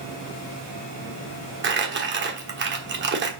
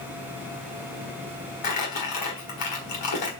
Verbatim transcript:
(no speech)